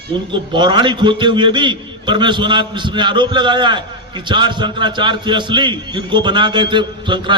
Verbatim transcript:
उनको पौराणिक होते हुए भी परमेश्वरनाथ मिश्र ने आरोप लगाया है कि चार शंकराचार्य थे असली, जिनको बना गए थे शंकराचार्य